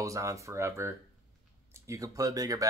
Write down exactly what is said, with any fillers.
goes on forever. You can put bigger